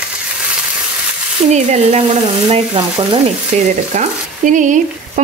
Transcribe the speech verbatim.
ഇനി ഇതെല്ലാം കൂടെ നന്നായിട്ട് നമുക്കൊന്ന് മിക്സ് ചെയ്തെടുക്കാം. ഇനി